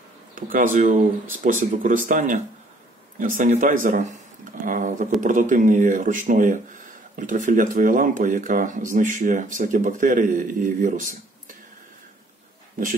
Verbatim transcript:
Показую спосіб використання санітайзера, такої портативної ручної ультрафіолетової лампи, яка знищує всякі бактерії і віруси.